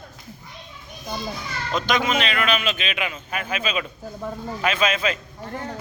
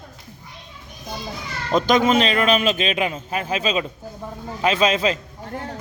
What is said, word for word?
ఒత్తకు ముందు ఏడవడంలో గ్రేటర్ అను హైఫై కొట్టు hi-fi hi-fi